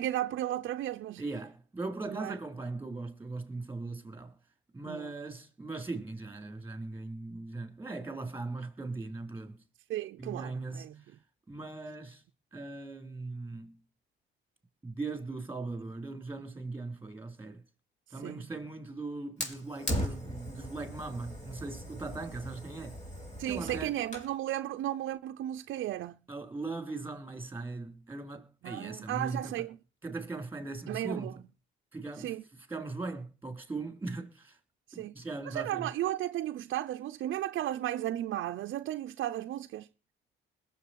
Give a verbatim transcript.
ia dar por ele outra vez, mas... Yeah. Eu por acaso acompanho, que eu gosto, eu gosto muito de Salvador Sobral. Mas, mas sim, já, já ninguém... Já, é aquela fama repentina, pronto. Sim, claro. Ganha-se. É. Mas... hum, desde o Salvador, eu já não sei em que ano foi, ao certo. Também sim. Gostei muito do, dos, Black, dos, dos Black Mamba. Não sei se o Tatanka, sabes quem é? Sim, aquela sei quem é, mas não me lembro, não me lembro que música era. Uh, Love is on my side. Era uma. Ah, é essa ah já sei. Que até ficámos bem em décimo segundo. Ficámos, ficámos bem, para o costume. Sim. Mas é normal, eu até tenho gostado das músicas, mesmo aquelas mais animadas, eu tenho gostado das músicas.